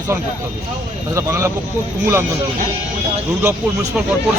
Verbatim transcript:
করতে হবে। তাছাড়া বাংলা পক্ষ তুমুল আন্দোলন করবে। Durgapur municipal corporation